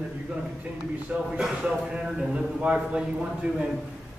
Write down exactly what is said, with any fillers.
You're going to continue to be selfish and self-centered and live the life the way you want to, and